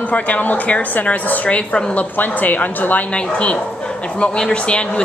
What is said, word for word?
Park Animal Care Center as a stray from La Puente on July nineteenth. And from what we understand, he was